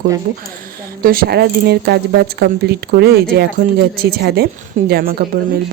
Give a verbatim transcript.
করব। তো সারা দিনের কাজ বাজ কমপ্লিট করে এই যে এখন যাচ্ছি ছাদে জামা কাপড় মেলবো।